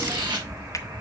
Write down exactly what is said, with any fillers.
(no speech)